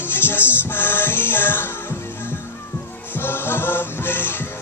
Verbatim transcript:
Just smile for me.